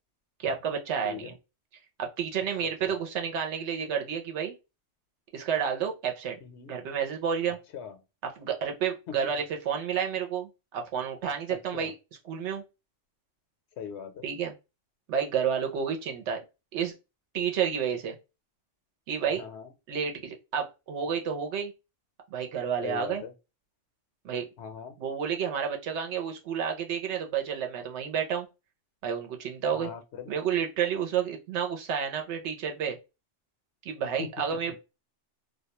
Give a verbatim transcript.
कि आपका बच्चा आया ठीक नहीं है। है। अब टीचर ने मेरे पे तो अच्छा। गुस्सा निकालने के लिए ये कर दिया कि भाई इसका डाल दो एब्सेंट। हम्म। घर पे मैसेज पहुंच गया। अच्छा। अब घर पे घर वाले फिर फोन मिलाए मेरे को। अब फोन उठा नहीं सकता हूँ अच्छा। भाई, स्कूल में हूँ। सही बात है। ठीक है। भाई घर वालों को हो गई चिंता इस टीचर की वजह से कि भाई हाँ हाँ। लेट की अब हो गई तो हो गई। भाई घर वाले सही आ गए। बात है। भाई हाँ हाँ। वो बोले कि हमारा बच्चा कहाँ गया, वो स्कूल आके देख रहे हैं तो पता चल रहा है मैं तो वहीं बैठा हूँ। भाई उनको चिंता हो हाँ गई। हाँ फिर। मेरे को लिटरली उस वक्त इतना गुस्सा आया ना अपने टीचर पे कि भाई अगर मेरे